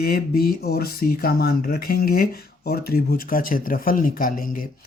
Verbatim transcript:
ए, B और सी का मान रखेंगे और त्रिभुज का क्षेत्रफल निकालेंगे।